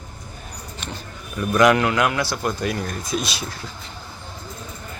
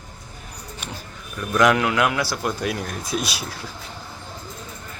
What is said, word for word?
બ્રાન્ડનું નામ ના સપોઝ તો એની વેરી થઈ ગયું.